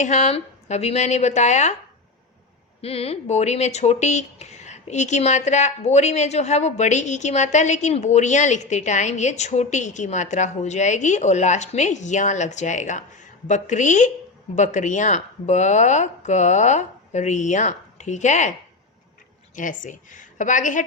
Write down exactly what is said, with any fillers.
हम अभी मैंने बताया हम्म बोरी में छोटी ई की मात्रा, बोरी में जो है वो बड़ी ई की मात्रा, लेकिन बोरियां लिखते टाइम ये छोटी ई की मात्रा हो जाएगी और लास्ट में या लग जाएगा। बकरी बकरियां, बकरियां, ठीक है ऐसे। अब आगे है